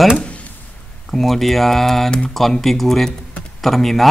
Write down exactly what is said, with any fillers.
kemudian configure terminal.